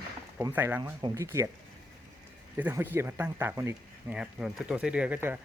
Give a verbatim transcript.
ผมใส่ลังไว้ผมขี้เกียจจะต้องขี้เกียจมาตั้งตากมันอีกนะครับส่วนตัวไส้เดือนก็จะ